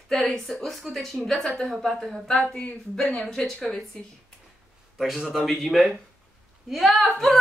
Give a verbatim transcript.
který se uskuteční dvacátého pátého pátého v Brně v Řečkovicích. Takže se tam vidíme? Já,